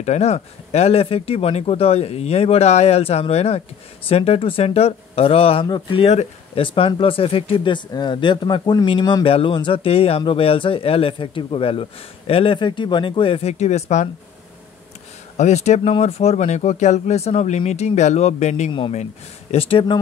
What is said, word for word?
हैन L effective भनेको त यहीँबाट आइहाल्छ हाम्रो हैन सेन्टर टु सेन्टर र हाम्रो क्लियर स्पान प्लस इफेक्टिभ डेप्थमा कुन मिनिमम भ्यालु हुन्छ त्यही हाम्रो भइहाल्छ एल इफेक्टिभको भ्यालु एल इफेक्टिभ भनेको इफेक्टिभ स्पान अब स्टेप नम्बर फोर भनेको calculation of limiting value of bending moment step number